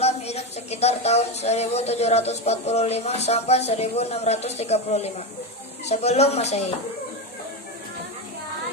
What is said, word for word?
Dalam hidup sekitar tahun seribu tujuh ratus empat puluh lima sampai seribu enam ratus tiga puluh lima sebelum Masehi.